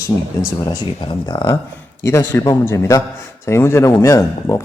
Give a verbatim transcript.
열심히 연습을 하시기 바랍니다. 이 다시 일 번 문제입니다. 자, 이 문제를 보면 뭐